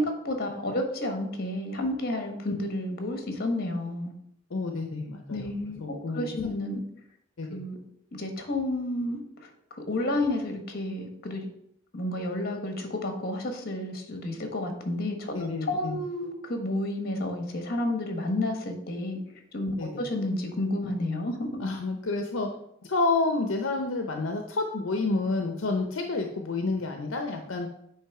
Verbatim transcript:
생각보다 어렵지 않게 함께할 분들을 모을 수 있었네요. 어 네네. 맞아요. 네. 그래서 어 어 생 그러시면은 네네. 그 이제 처음 그 온라인에서 이렇게 그래도 뭔가 연락을 주고받고 하셨을 수도 있을 것 같은데 첫 네네. 네. 처음 그 모임에서 이제 사람들을 만났을 때 좀 네네. 어떠셨는지 궁금하네요. 아 그래서 처음 이제 사람들을 만나서 첫 모임은 우선 책을 읽고 모이는 게 아니라 약간